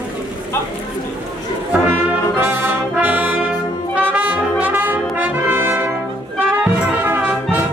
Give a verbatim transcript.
(no speech)